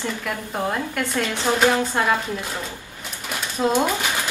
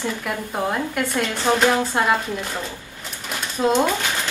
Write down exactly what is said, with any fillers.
Canton kasi sobrang sarap nito. So,